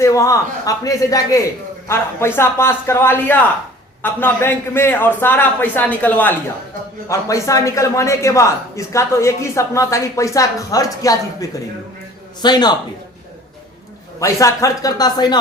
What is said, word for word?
वहाँ अपने से जाके और पैसा पास करवा लिया अपना बैंक में और सारा पैसा निकलवा लिया। और पैसा निकलवाने के बाद इसका तो एक ही सपना था कि पैसा खर्च क्या चीज पे करेंगे, सेना पे। पैसा खर्च करता सेना